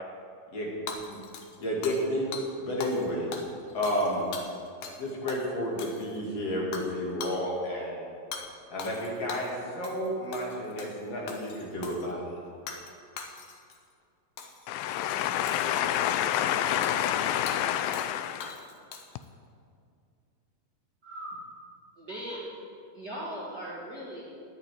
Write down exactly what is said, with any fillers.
Yeah, yeah, they, but anyway, um, just grateful to be here with you all, and I love you guys so much, and there's nothing you can do about it. Man, y'all are really